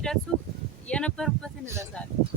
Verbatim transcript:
ሲደርሱ የነበሩበትን ይረሳሉ።